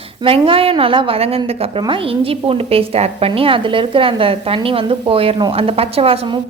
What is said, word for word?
வெங்காயம் நல்லா வதங்கினதுக்கப்புறமா இஞ்சி பூண்டு பேஸ்ட் ஆட் பண்ணி அதில் இருக்கிற அந்த தண்ணி வந்து போயிடணும், அந்த பச்சை வாசமும்